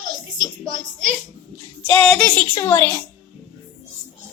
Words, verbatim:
உங்களுக்கு six balls. சரி, இது six போறேன்.